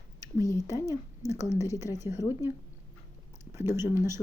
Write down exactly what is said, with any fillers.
Мої вітання на календарі третє грудня. Продовжуємо нашу